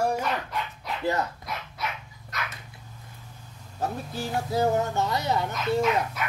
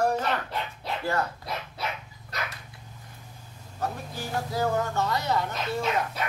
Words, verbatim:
nha. Kìa. Con Mickey nó kêu nó đói à, nó kêu à.